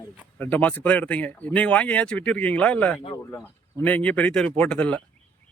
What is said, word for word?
ரெண்டு மாதம் இப்போ தான் எடுத்தீங்க. நீங்கள் வாங்கி ஏதாச்சும் விட்டுருக்கீங்களா இல்லை இன்னும் எங்கேயும் பெரிய தெரு போட்டதில்லை?